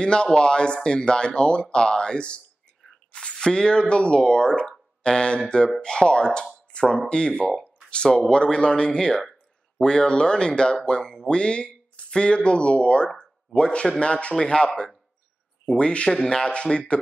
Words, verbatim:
Be not wise in thine own eyes. Fear the Lord and depart from evil. So what are we learning here? We are learning that when we fear the Lord, what should naturally happen? We should naturally depart